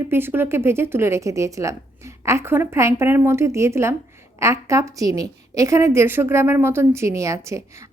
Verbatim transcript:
পিসগুলোকে ভেজে তুলে রেখে দিয়েছিলাম। এখন ফ্রাইং প্যানের মধ্যে দিয়ে দিলাম এক কাপ চিনি। এখানে দেড়শো গ্রামের মতন চিনি আছে।